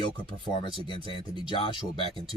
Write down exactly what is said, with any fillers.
mediocre performance against Anthony Joshua back in two